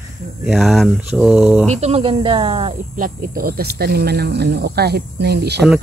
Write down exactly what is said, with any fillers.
Yan. So dito maganda i-plot ito o tas taniman ng ano o kahit na hindi siya ano,